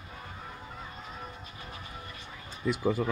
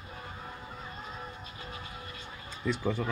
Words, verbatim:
This goes